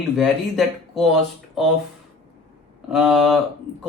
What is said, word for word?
vary that cost of uh,